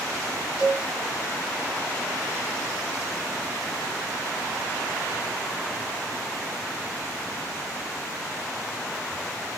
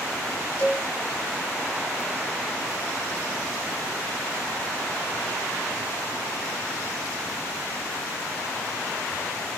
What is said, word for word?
(no speech)